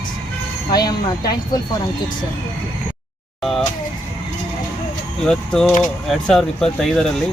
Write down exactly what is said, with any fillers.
I am thankful for Ankit sir. ಇವತ್ತು ಎರಡು ಸಾವಿರದ ಇಪ್ಪತ್ತೈದರಲ್ಲಿ